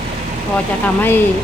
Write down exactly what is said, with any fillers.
พอจะทำให้